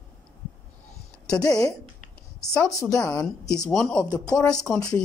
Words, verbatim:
Today, South Sudan is one of the poorest countries